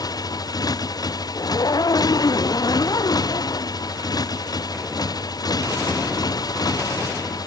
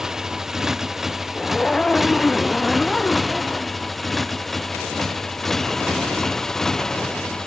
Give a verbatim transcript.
(no speech)